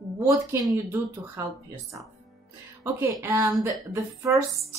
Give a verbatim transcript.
what can you do to help yourself? Okay, and the first